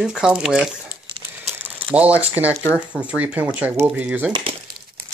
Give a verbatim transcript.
do come with Molex connector from three pin, which I will be using.